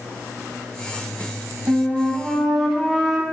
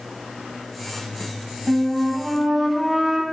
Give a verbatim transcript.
(no speech)